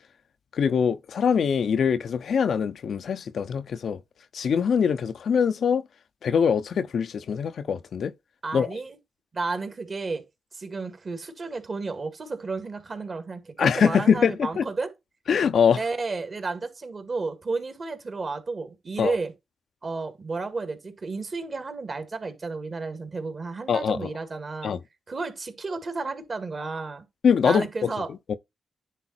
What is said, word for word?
그리고 사람이 일을 계속 해야 나는 좀 살 수 있다고 생각해서 지금 하는 일은 계속 하면서 백억을 어떻게 굴릴지 좀 생각할 것 같은데? 너 아니, 나는 그게 지금 그 수중에 돈이 없어서 그런 생각하는 거라고 생각해. 그렇게 말하는 사람이 많거든? 어, 내, 내 남자친구도 돈이 손에 들어와도 어, 일을, 어, 뭐라고 해야 되지? 그 인수인계하는 날짜가 있잖아. 우리나라에서는 대부분 한 한 어, 달 정도 어, 어. 일하잖아. 어. 그걸 지키고 퇴사를 하겠다는 거야. 그러니까 나도 나는 그거 그래서 같은데? 어.